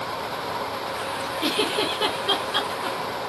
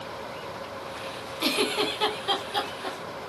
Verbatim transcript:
(no speech)